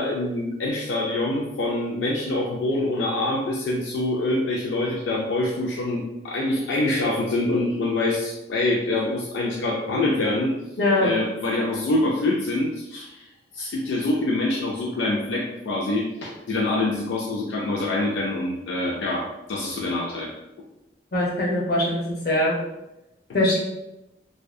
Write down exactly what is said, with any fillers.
'n Endstadium von Menschen auf 'm Boden ohne Arm bis hin zu irgendwelche Leute, die da im Rollstuhl schon eigentlich eingeschlafen sind und man weiß: „Ey, der muss eigentlich grad behandelt werden“, Ja. äh, weil die einfach so überfüllt sind. Es gibt hier so viele Menschen auf so kleinem Fleck quasi, die dann alle in diese kostenlosen Krankenhäuser reinrennen und, äh, ja, das ist so der Nachteil. Ja, das kann ich mir vorstellen, das ist sehr, sehr sch